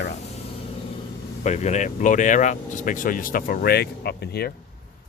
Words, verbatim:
Air out. But if you're gonna blow the air out, just make sure you stuff a rag up in here